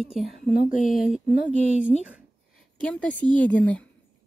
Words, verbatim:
Многие, многие из них кем-то съедены.